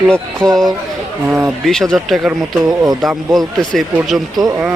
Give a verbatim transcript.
লক্ষ বিশ হাজার টাকার মতো দাম বলতেছে এই পর্যন্ত।